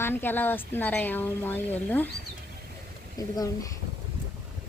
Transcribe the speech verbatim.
దానికి ఎలా వస్తున్నారా ఏమో మా వాళ్ళు. ఇదిగోండి